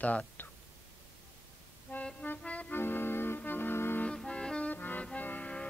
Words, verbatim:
tato,